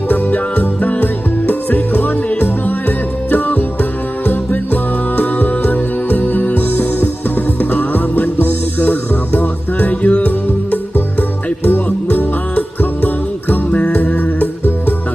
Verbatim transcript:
ทำอย่างได้สิขอหนีบหน่อยจ้องตาเป็นมันตาเหมือนดมกระบอกไทยยืนไอ้พวกมึงอาขมังขแมตะ